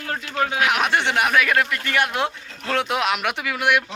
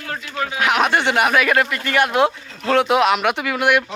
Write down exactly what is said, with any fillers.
আমাদের জন্য আমরা এখানে পিকনিক আসবো। মূলত আমরা তো বিভিন্ন জায়গায়